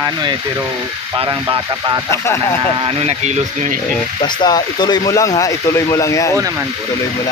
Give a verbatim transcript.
Ano eh, pero parang bata-bata pa na ano na kilos nyo eh. Basta ituloy mo lang ha, ituloy mo lang yan. Oo naman po. Ituloy mo lang.